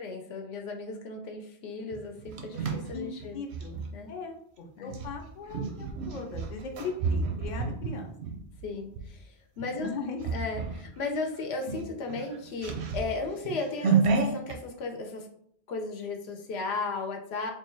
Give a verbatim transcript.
Pensa, minhas amigas que não têm filhos, assim, fica difícil a gente, Equilíbrio. né? É, porque o papo é o tempo todo. Às vezes é cri-cri, criado criança. Sim. Mas eu, Mas, é, mas eu, si- eu sinto também que, é, eu não sei, eu tenho a sensação que essas coisas, essas coisas de rede social, WhatsApp,